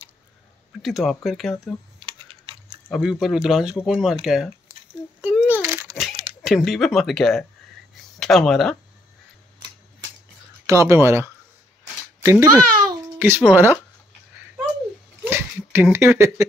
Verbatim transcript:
पिट्टी तो आप करके आते हो। अभी ऊपर रुद्रांश को कौन मार के आया? टिंडी पे मार के आया। क्या मारा? कहाँ पे मारा? टिंडी पे? किस पे मारा? टिंडी पे।